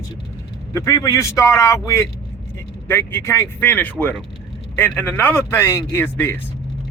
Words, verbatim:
The people you start off with, they, you can't finish with them. And, and another thing is this.